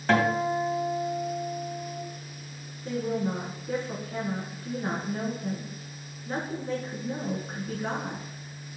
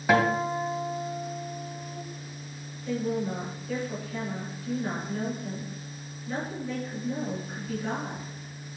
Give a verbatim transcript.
They will not, therefore cannot, do not know him. Nothing they could know could be God.